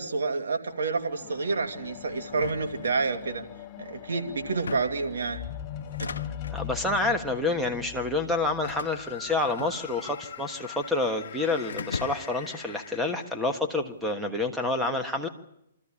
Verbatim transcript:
الصغير اطلقوا عليه لقب الصغير عشان يس- يسخروا منه في الدعايه وكده. اكيد بيكيدوا في بعضيهم يعني. بس انا عارف نابليون، يعني مش نابليون ده اللي عمل الحمله الفرنسيه على مصر وخد في مصر فتره كبيره لصالح فرنسا في الاحتلال، احتلوها فتره. نابليون كان هو اللي عمل الحمله.